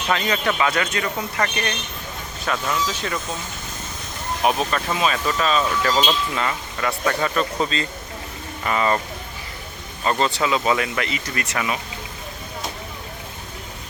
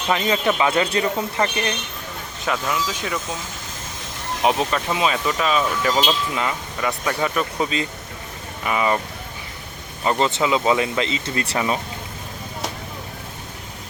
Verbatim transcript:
স্থানীয় একটা বাজার যেরকম থাকে সাধারণত সেরকম। অবকাঠামো এতটা ডেভেলপড না, রাস্তাঘাটও খুবই অগোছালো বলেন বা ইট বিছানো।